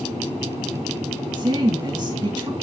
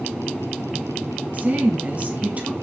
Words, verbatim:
Saying this, he took